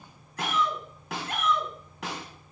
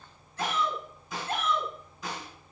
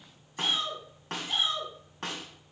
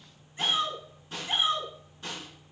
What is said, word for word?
Go! Go!